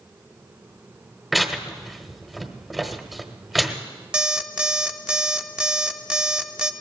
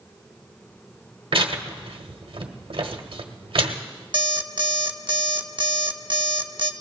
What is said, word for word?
(no speech)